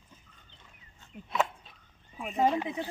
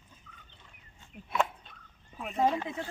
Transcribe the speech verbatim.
madam त्याच्यात